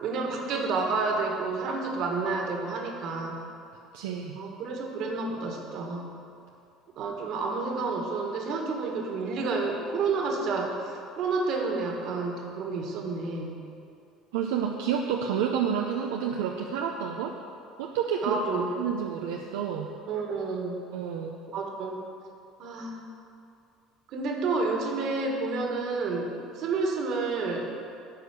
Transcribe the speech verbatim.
왜냐면 밖에도 나가야 되고 사람들도 만나야 되고 하니까. 그치. 아 그래서 그랬나 보다 진짜. 나 좀 아무 생각은 없었는데 생각해 보니까 좀 일리가 코로나가 진짜 코로나 때문에 약간 더 그런 게 있었네. 벌써 막 기억도 가물가물하긴 하거든, 그렇게 살았던 걸? 어떻게 그렇게 나도. 살았는지 모르겠어. 어. 어. 맞아. 아. 근데 또 요즘에 보면은 스물스물